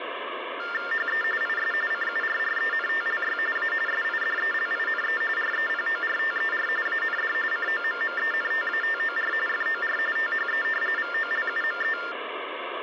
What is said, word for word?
(no speech)